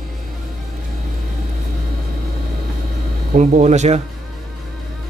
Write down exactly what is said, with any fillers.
Kung buo na siya.